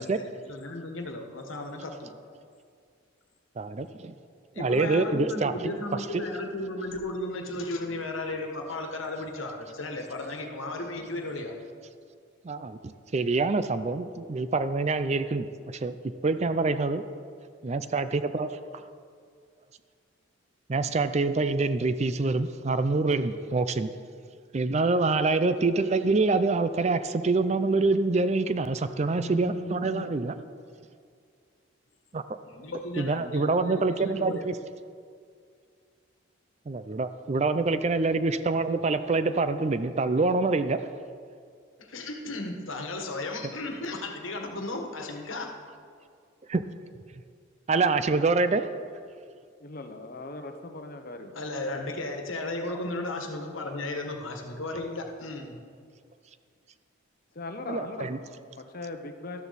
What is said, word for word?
അതായത് ഒരു starting first ശരിയാണ് സംഭവം, നീ പറയുന്നത് ഞാൻ അംഗീകരിക്കുന്നു. പക്ഷെ ഇപ്പോഴും ഞാൻ പറയുന്നത് ഞാൻ സ്റ്റാർട്ട് ചെയ്തപ്പോ ഞാൻ സ്റ്റാർട്ട് ചെയ്തപ്പോ അതിന്റെ എൻട്രി ഫീസ് വെറും അറുന്നൂറ് വരുന്നു ഓപ്ഷൻ. എന്നാൽ നാലായിരം എത്തിയിട്ടുണ്ടെങ്കിൽ അത് ആൾക്കാരെ ആക്സെപ്റ്റ് ചെയ്തുകൊണ്ടാന്നുള്ളൊരു ഒരു വിചാരം എനിക്കുണ്ട്. അത് സത്യമാണ് ശരിയാണെന്ന് അറിയില്ല. പിന്നെ ഇവിടെ വന്ന് കളിക്കാൻ എല്ലാവർക്കും അല്ല ഇവിടെ ഇവിടെ വന്ന് കളിക്കാൻ എല്ലാവർക്കും ഇഷ്ടമാണെന്ന് പലപ്പോഴായിട്ട് പറഞ്ഞിട്ടുണ്ട്. ഇനി തള്ളുവാണോന്ന് അറിയില്ല. അല്ല ആശുപത്രി പറയട്ടെ, അല്ല രണ്ട് ചേട്ടായി കൊടുക്കുന്നതിനോട് ആശുപത്രി പറഞ്ഞായിരുന്നു. ആശുപത്രി പറയില്ല. പക്ഷേ ബിഗ് ബാഷ്